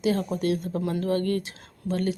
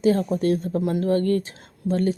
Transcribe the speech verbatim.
ಹತ್ತಿ ಹಾಕೋತೀವಿ, ಸ್ವಲ್ಪ ಮಂದವಾಗಿ ಬರಲಿ